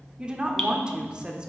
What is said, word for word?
You do not want to, said his